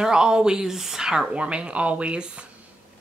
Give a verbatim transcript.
They're always heartwarming, always.